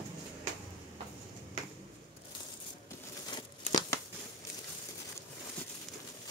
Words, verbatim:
(no speech)